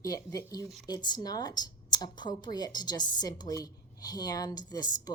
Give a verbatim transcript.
it, that you, it's not appropriate to just simply hand this book